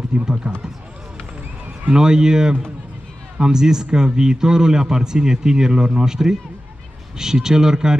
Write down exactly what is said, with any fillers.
din păcate. Noi am zis că viitorul le aparține tinerilor noștri și celor care